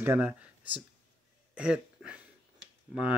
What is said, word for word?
I'm gonna hit my